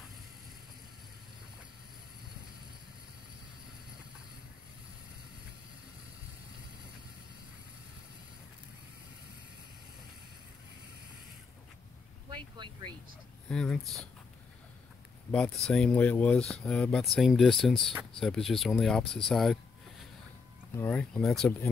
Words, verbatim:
Waypoint reached. Yeah, it's about the same way it was, uh, about the same distance, except it's just on the opposite side. All right, and that's a